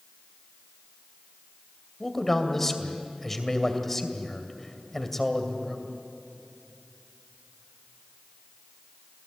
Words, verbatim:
We'll go down this way, as you may like to see the yard, and it's all in the room.